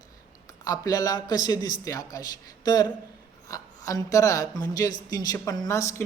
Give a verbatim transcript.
आपल्याला कसे दिसते आकाश, तर अंतरात म्हणजेच तीनशे पन्नास किलो